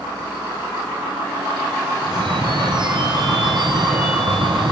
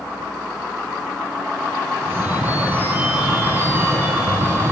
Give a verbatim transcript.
(no speech)